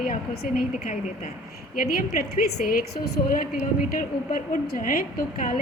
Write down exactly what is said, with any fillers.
आँखों से नहीं दिखाई देता है। यदि हम पृथ्वी से एक सौ सोलह किलोमीटर ऊपर उठ जाएं तो काले